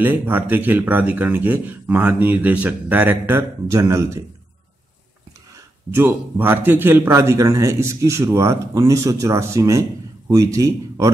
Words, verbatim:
भारतीय खेल प्राधिकरण के महानिदेशक डायरेक्टर जनरल थे। जो भारतीय खेल प्राधिकरण है इसकी शुरुआत उन्नीस सौ चौरासी में हुई थी और